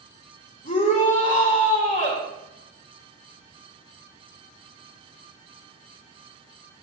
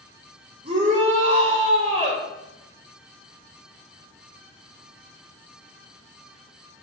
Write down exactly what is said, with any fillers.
(no speech)